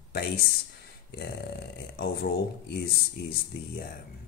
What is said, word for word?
base uh, overall is is the um,